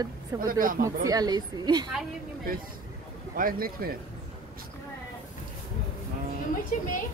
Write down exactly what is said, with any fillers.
Sebetulnya muksi alesi. Why is next minute?